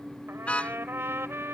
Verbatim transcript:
(no speech)